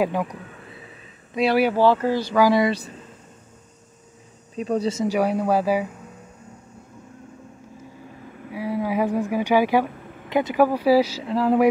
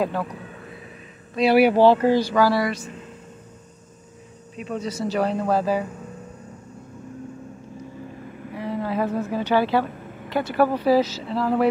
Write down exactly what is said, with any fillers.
No clue. But yeah, we have walkers, runners, people just enjoying the weather. And my husband's going to try to catch a couple fish, and on the way